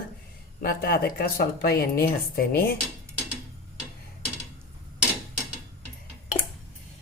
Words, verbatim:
ಮತ್ತು ಅದಕ್ಕೆ ಸ್ವಲ್ಪ ಎಣ್ಣೆ ಹಚ್ತೇನೆ.